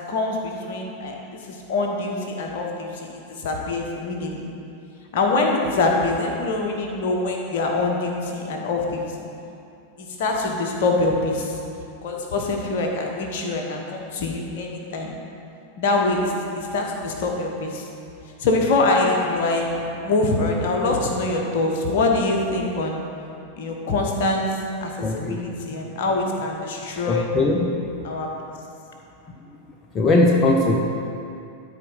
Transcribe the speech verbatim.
comes between uh, this is on duty and off duty, it disappears immediately. And when it disappears, then you don't really know when you are on duty and off duty. It starts to disturb your peace because this person feels like I can reach you, I can come to you anytime. That way, it starts to disturb your peace. So before I, you know, I move on, I would love to know your thoughts. What do you think on, you know, constant accessibility and how it can destroy Okay. our peace? Okay. When it comes to